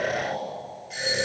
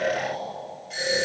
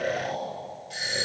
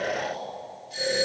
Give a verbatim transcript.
(no speech)